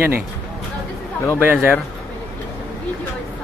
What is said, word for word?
Yan eh. Alam mo ba yan, sir?